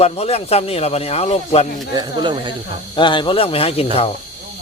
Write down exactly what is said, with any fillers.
วันเพราะเรื่องซ้ำนี่เราบัดนี้เอารบกวนให้เพราะเรื่องไปหากินข้าวเออให้เพราะเรื่องไปหากินข้าว